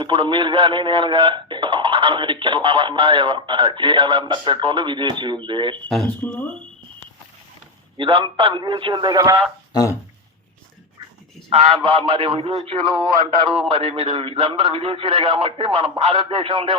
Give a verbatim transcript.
ఇప్పుడు మీరు కానీ నేను కానీ అమెరికా ఎవరన్నా చేయాలన్న పెట్రోల్ విదేశీయులదే, ఇదంతా విదేశీయులదే కదా. మరి విదేశీయులు అంటారు, మరి మీరు వీళ్ళందరూ విదేశీయులే కాబట్టి మన భారతదేశం